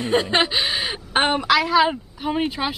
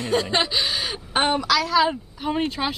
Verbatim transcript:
um, I have how many trash